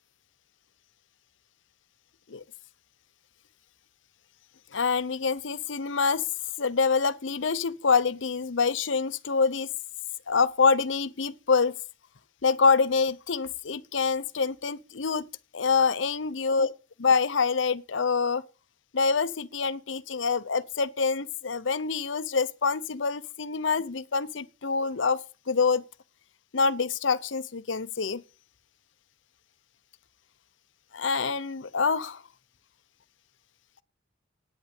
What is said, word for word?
Yes. And we can see cinemas develop leadership qualities by showing stories of ordinary peoples, like ordinary things. It can strengthen youth, uh, young youth by highlight uh, diversity and teaching uh, acceptance. Uh, when we use responsible, cinemas becomes a tool of growth, not distractions, we can say. And uh,